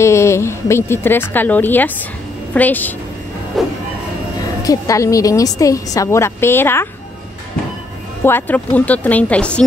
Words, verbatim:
Eh, veintitrés calorías, fresh. ¿Qué tal? Miren este sabor a pera, cuatro punto treinta y cinco.